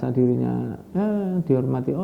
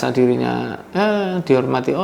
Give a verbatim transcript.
dirinya eh, dihormati